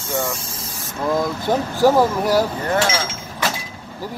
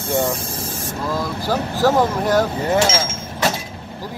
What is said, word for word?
Uh, well, some some of them have. Yeah. Maybe